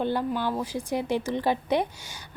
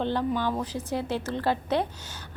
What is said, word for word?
করলাম, মা বসেছে তেঁতুল কাটতে।